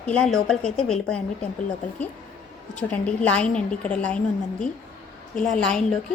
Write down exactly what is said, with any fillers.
ఇలా లోపలికి అయితే వెళ్ళిపోయండి టెంపుల్ లోపలికి. చూడండి లైన్ అండి, ఇక్కడ లైన్ ఉందండి. ఇలా లైన్లోకి